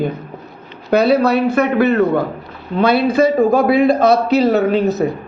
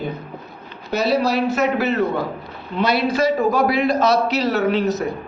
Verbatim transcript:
पहले mindset build होगा, mindset होगा बिल्ड आपकी लर्निंग से।